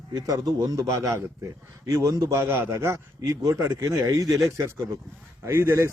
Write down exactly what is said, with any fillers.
ಈ ತರದ್ದು ಒಂದು ಭಾಗ ಆಗುತ್ತೆ. ಈ ಒಂದು ಭಾಗ ಆದಾಗ ಈ ಗೋಟಾಡಿಕೆನ ಐದು ಎಲೆಗೆ ಸೇರಿಸ್ಕೋಬೇಕು. ಐದು ಎಲೆಗೆ